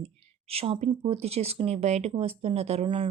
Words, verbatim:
shopping పూర్తి చేసుకుని బయటకు వస్తున్న తరుణంలో